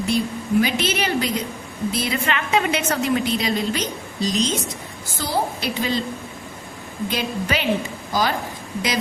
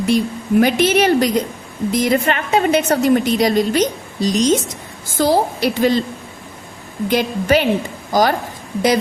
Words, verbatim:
the material, be, the refractive index of the material will be least, so it will get bent or deviate.